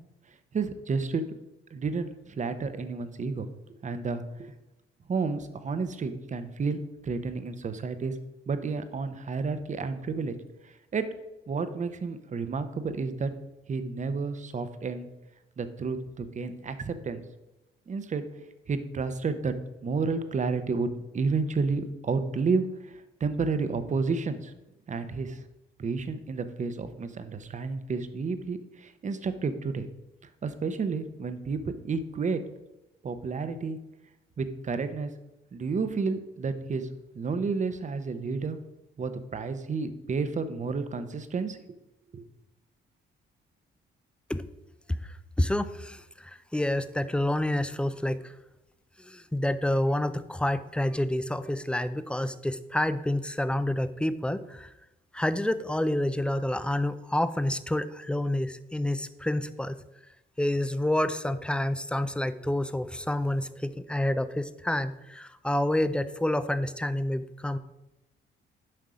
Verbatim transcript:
His gesture didn't flatter anyone's ego, and the Holmes' honesty can feel threatening in societies, but in- on hierarchy and privilege. Yet, what makes him remarkable is that he never softened the truth to gain acceptance. Instead, he trusted that moral clarity would eventually outlive temporary oppositions, and his patience in the face of misunderstanding feels deeply instructive today, especially when people equate popularity with correctness. Do you feel that his loneliness as a leader was the price he paid for moral consistency? So, yes, that loneliness feels like that uh, one of the quiet tragedies of his life because despite being surrounded by people, Hazrat Ali Rajallahu Anhu often stood alone is- in his principles. His words sometimes sounds like those of someone speaking ahead of his time, a way that full of understanding may become